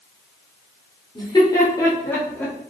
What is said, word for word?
(no speech)